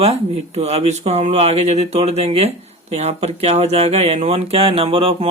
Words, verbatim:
We to. अब इसको हम लोग आगे यदि तोड़ देंगे तो यहाँ पर क्या हो जाएगा, एन वन क्या है, नंबर ऑफ